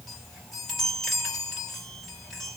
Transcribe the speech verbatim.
(no speech)